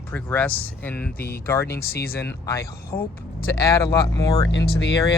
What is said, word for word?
progress in the gardening season, I hope to add a lot more into the area.